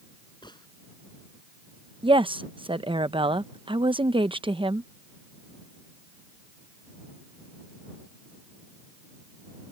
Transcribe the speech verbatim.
"Yes," said Arabella, "I was engaged to him."